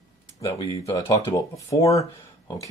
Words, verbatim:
that we've uh, talked about before. Okay.